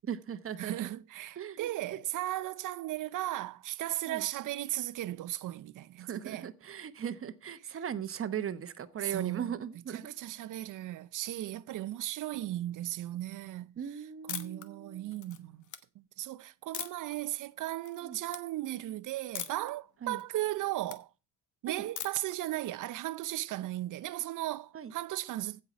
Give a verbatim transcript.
で、サードチャンネルがひたすらはい。喋り続けるドスコインみたいなやつで、さらに喋るんですか、これよりも。そう、めちゃくちゃ喋るし、やっぱり面白いんですよね。うーこれん。よ、いいなって思って。そう、この前、セカンドチャンネルで、万はい。博のはい。年パスじゃないや、あれ半年しかないんで、でもそのはい。半年間ずっ